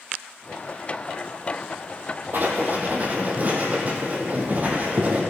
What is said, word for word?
(no speech)